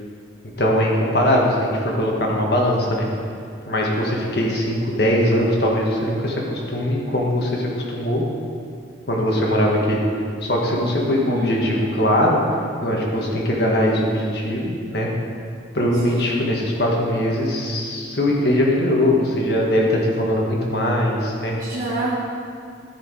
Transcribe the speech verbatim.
Então é incomparável se a gente for colocar numa balança, né? Por mais que você fique cinco, dez anos, talvez você nunca se acostume como você se acostumou quando você morava aqui. Só que se você foi com um objetivo claro, eu acho que você tem que agarrar esse objetivo, né? Provavelmente tipo, nesses quatro meses seu I T já melhorou, você já deve estar desenvolvendo muito mais, né? Já.